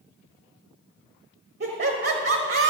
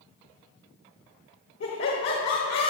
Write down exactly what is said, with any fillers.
(no speech)